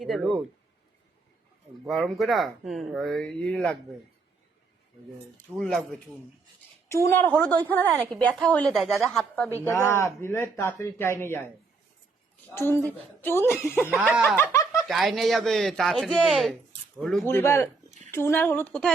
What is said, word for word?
হলুদ গরম করে ই লাগবে, চুন লাগবে, চুন চুন আর হলুদ ওইখানে দেয় নাকি? ব্যথা হইলে দেয়, যাদের হাত পা বেঁকে যায়। না দিলে তাড়াতাড়ি টাইনে যায়। চুন চুন না টাইনে যাবে তাড়াতাড়ি। হলুদ চুন আর হলুদ কোথায়